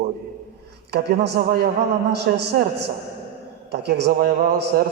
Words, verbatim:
kap jana zawajawała nasze serca, tak jak zawajawała serce